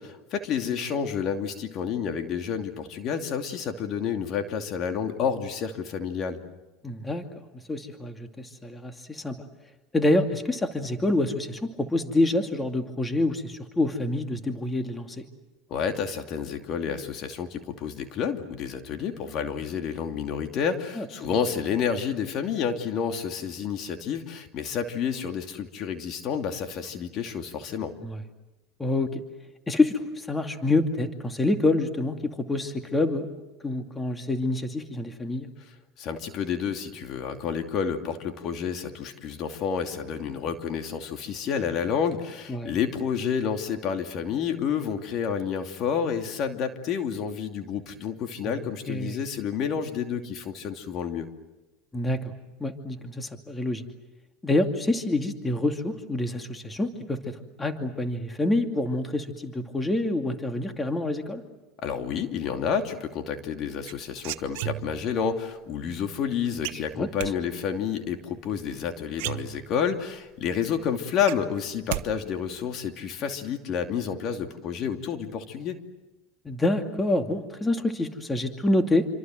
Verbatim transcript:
En fait, les échanges linguistiques en ligne avec des jeunes du Portugal, ça aussi, ça peut donner une vraie place à la langue hors du cercle familial. D'accord, mais ça aussi, il faudra que je teste, ça a l'air assez sympa. Et d'ailleurs, est-ce que certaines écoles ou associations proposent déjà ce genre de projet ou c'est surtout aux familles de se débrouiller et de les lancer? Ouais, t'as certaines écoles et associations qui proposent des clubs ou des ateliers pour valoriser les langues minoritaires. Ah, top. Souvent, c'est l'énergie des familles hein, qui lance ces initiatives, mais s'appuyer sur des structures existantes, bah, ça facilite les choses, forcément. Ouais. OK. Est-ce que tu trouves que ça marche mieux peut-être quand c'est l'école justement qui propose ces clubs ou quand c'est l'initiative qui vient des familles? C'est un petit peu des deux, si tu veux, hein. Quand l'école porte le projet, ça touche plus d'enfants et ça donne une reconnaissance officielle à la langue. Ouais. Les projets lancés par les familles, eux, vont créer un lien fort et s'adapter aux envies du groupe. Donc au final, comme je te le OK. disais, c'est le mélange des deux qui fonctionne souvent le mieux. D'accord. Ouais, dit comme ça, ça paraît logique. D'ailleurs, tu sais s'il existe des ressources ou des associations qui peuvent être accompagner les familles pour montrer ce type de projet ou intervenir carrément dans les écoles? Alors oui, il y en a, tu peux contacter des associations comme Cap Magellan ou Lusofolise qui Je accompagnent note. les familles et proposent des ateliers dans les écoles. Les réseaux comme Flamme aussi partagent des ressources et puis facilitent la mise en place de projets autour du portugais. D'accord, bon, très instructif tout ça, j'ai tout noté.